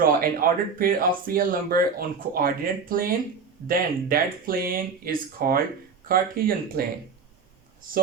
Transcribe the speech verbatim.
draw an ordered pair of real number on coordinate plane, then that plane is called Cartesian plane.